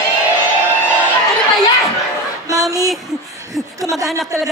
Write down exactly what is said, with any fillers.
Ano ba yan? Mami, kamag-anak talaga